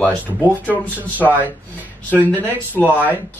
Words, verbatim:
applies to both terms inside. So in the next line,